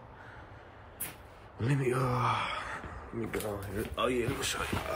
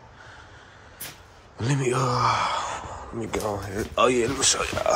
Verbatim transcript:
Let me, uh, let me go on here. Oh, yeah, let me show y'all.